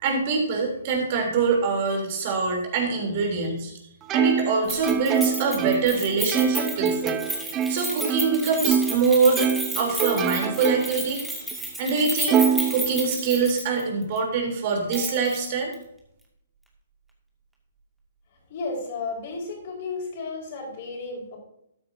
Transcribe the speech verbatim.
and people can control oil, salt, and ingredients. And it also builds a better relationship with food. So cooking becomes more of a mindful activity. And do you think cooking skills are important for this lifestyle? Yes, uh, basic cooking skills are very important